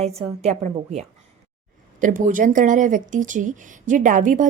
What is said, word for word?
करायचं ते आपण बघूया. तर भोजन करणाऱ्या व्यक्तीची जी डावी बाजू